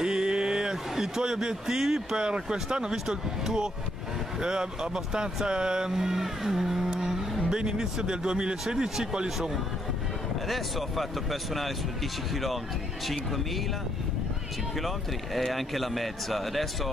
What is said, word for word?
E i tuoi obiettivi per quest'anno, visto il tuo eh, abbastanza mm, ben inizio del duemilasedici, quali sono? Adesso ho fatto personale su dieci chilometri, cinquemila, cinque chilometri e anche la mezza. Adesso